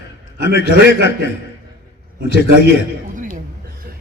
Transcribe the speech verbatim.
हमें झगड़े करते हैं, उनसे कहिए